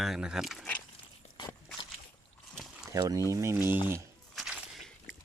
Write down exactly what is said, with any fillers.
มากนะครับแถวนี้ไม่มี